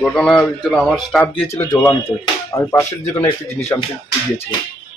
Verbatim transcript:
ঘটনার জন্য আমার স্টাফ দিয়েছিল জ্বলান্ত, আমি পাশের যে কোনো একটি জিনিস আনতে দিয়েছিলাম।